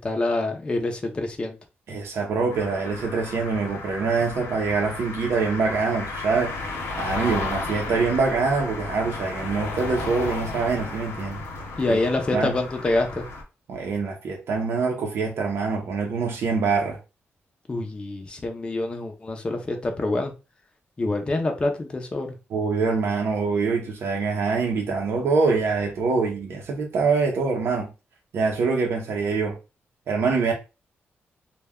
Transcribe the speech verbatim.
Está la L C trescientos. Esa propia, la L C trescientos, me compré una de esas para llegar a la finquita bien bacana, tú sabes. Ah, amigo, una fiesta bien bacana, porque ah, tú sabes que el Monster de Sol con esa vaina, ¿sí me entiendes? ¿Y ahí en la fiesta ¿sabes? ¿Cuánto te gastas? Oye, en la fiesta, en una narcofiesta, hermano, ponle tú unos cien barras. Uy, cien millones en una sola fiesta, pero bueno, igual tienes la plata y te sobra. Obvio, hermano, obvio, y tú sabes que, ajá, invitando todo, ya de todo, y esa fiesta va de todo, hermano. Ya eso es lo que pensaría yo. Hermano, y ve.